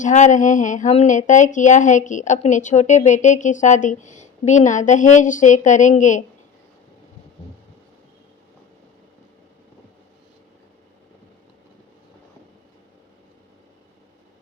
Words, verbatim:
जा रहे हैं। हमने तय किया है कि अपने छोटे बेटे की शादी बिना दहेज से करेंगे।